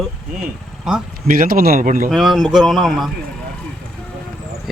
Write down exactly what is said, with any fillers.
మీరు ఎంతమంది ఉన్నారు బండిలో? మేము ముగ్గురు ఉన్నా ఉన్నా